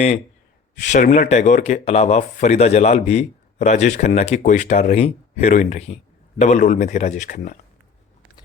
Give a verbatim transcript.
में शर्मिला टैगोर के अलावा फरीदा जलाल भी राजेश खन्ना की कोई स्टार रही, हीरोइन रही। डबल रोल में थे राजेश खन्ना।